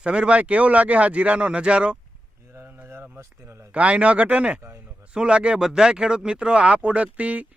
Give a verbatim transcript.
સમીરભાઈ કેવું લાગે આ જીરાનો નજારો? જીરાનો નજારો મસ્તીનો લાગે, કાંઈ ન ઘટે ને? કાંઈ ન ઘટે. શું લાગે બધા ખેડૂત મિત્રો આ પ્રોડક્ટથી